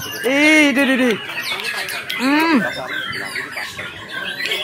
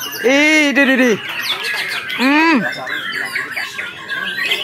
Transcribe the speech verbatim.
Ih, di di di. Hmm.